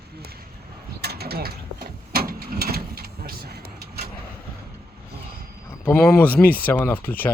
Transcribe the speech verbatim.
По-моєму, з місця вона включає.